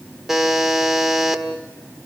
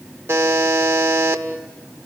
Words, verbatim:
(no speech)